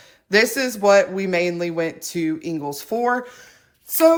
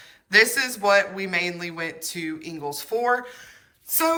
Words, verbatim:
This is what we mainly went to Ingles for. So